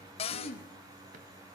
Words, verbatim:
(no speech)